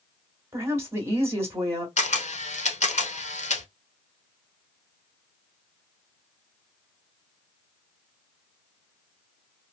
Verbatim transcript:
Perhaps the easiest way out